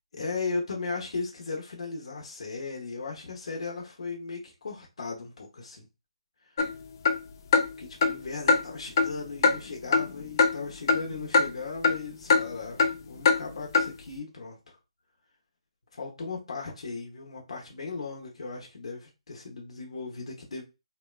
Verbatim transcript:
É, eu também acho que eles quiseram finalizar a série. Eu acho que a série ela foi meio que cortada um pouco assim. Porque tipo, o inverno tava chegando e não chegava, e tava chegando e não chegava, e eles falaram, "Ah, vamos acabar com isso aqui e pronto." Faltou uma parte aí, viu? Uma parte bem longa que eu acho que deve ter sido desenvolvida que deve